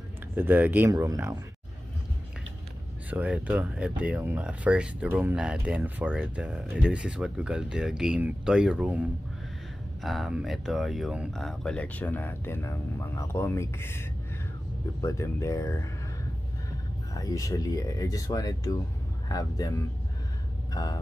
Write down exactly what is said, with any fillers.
the game room now. So ito, ito yung uh, first room natin for the, this is what we call the game toy room. Um, ito yung uh, collection natin ng mga comics. We put them there. Uh, usually, I just wanted to have them uh,